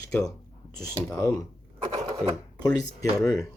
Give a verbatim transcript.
시켜 주신 다음 폴리스피어를